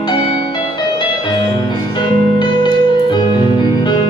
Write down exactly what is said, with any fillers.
(no speech)